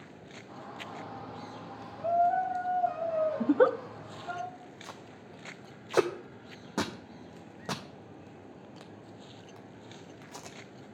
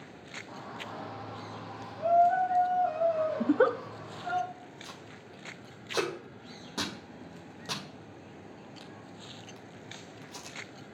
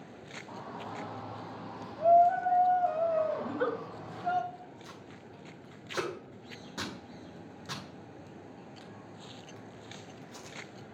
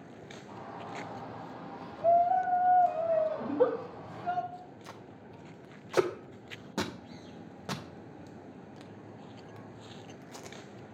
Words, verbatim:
(no speech)